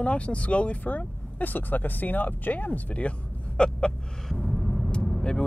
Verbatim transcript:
nice and slowly through them. This looks like a scene out of J M's video. Maybe